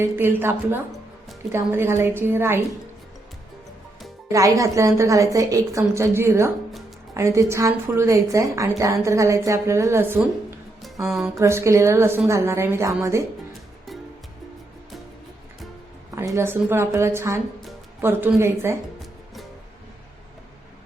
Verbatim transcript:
तेल तापलं की त्यामध्ये घालायची राई. राई घातल्यानंतर घालायचं आहे एक चमचा जिरं आणि ते छान फुलू द्यायचं आहे. आणि त्यानंतर घालायचं आहे आपल्याला लसूण, क्रश केलेलं लसूण घालणार आहे मी त्यामध्ये. आणि लसूण पण आपल्याला छान परतून घ्यायचं आहे.